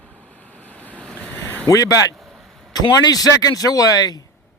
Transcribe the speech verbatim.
We about twenty seconds away